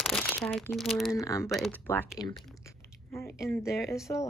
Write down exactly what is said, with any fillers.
the shaggy one, um, but it's black and pink. Alright, and there is the